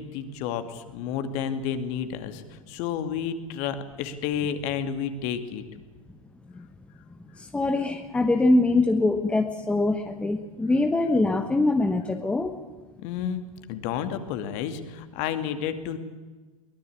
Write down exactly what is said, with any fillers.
the jobs more than they need us. So we tr- stay and we take it. Sorry, I didn't mean to go get so heavy. We were laughing a minute ago. Mm, don't apologize. I needed to